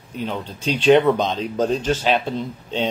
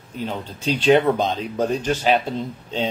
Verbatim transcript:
you know, to teach everybody, but it just happened. And